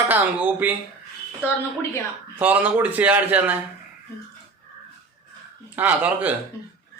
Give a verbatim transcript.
നമുക്ക് കുപ്പി തുറന്ന് കുടിക്കണം. തുറന്ന് കുടിച്ച് അടിച്ചെന്നെ. ആ തുറക്ക്.